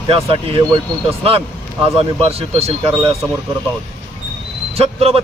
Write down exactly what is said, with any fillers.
त्यासाठी हे वैकुंठ स्नान आज आम्ही बार्शी तहसील कार्यालयासमोर करत आहोत. छत्रपती